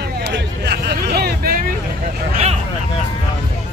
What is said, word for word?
Hey, baby.